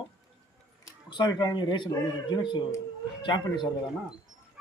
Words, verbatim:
ఒకసారి రేసులు జినక్స్ champion sir కదా